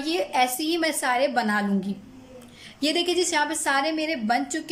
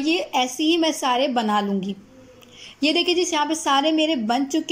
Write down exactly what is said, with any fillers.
ये ऐसे ही मैं सारे बना लूँगी। ये देखिए जी यहाँ पे सारे मेरे बन चुके